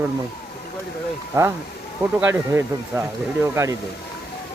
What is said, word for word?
मग हा फोटो काढतो तुमचा व्हिडिओ काढतो.